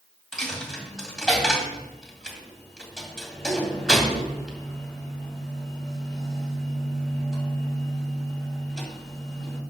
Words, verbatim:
(no speech)